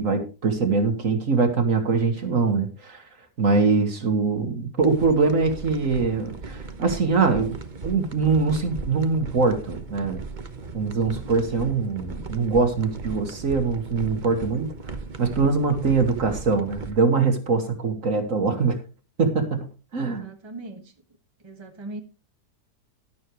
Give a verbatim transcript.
vai percebendo quem que vai caminhar com a gente ou não, né? Mas o, o problema é que, assim, ah, não, não, se, não me importo, né? Vamos, vamos supor assim, eu não, não gosto muito de você, eu não, não me importo muito, mas pelo menos mantém a educação, né? Dê uma resposta concreta logo. Exatamente. Exatamente.